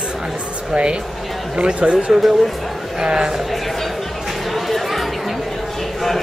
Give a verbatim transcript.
on this display. How many titles are available? Uh,